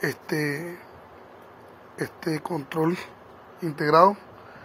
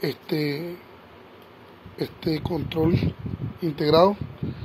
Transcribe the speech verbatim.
este, este control integrado